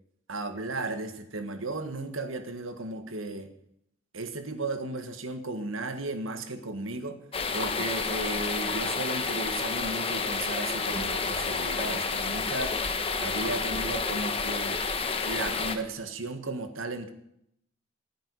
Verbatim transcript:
hablar de este tema. Yo nunca había tenido como que este tipo de conversación con nadie más que conmigo, porque eh, yo suelo interesarme mucho y pensar ese tipo de cosas, pero nunca había tenido como que la conversación como tal en